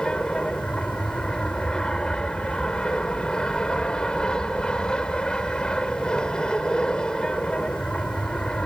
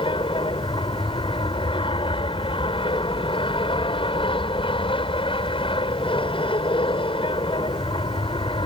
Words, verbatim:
(no speech)